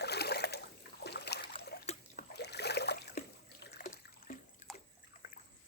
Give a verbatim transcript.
(no speech)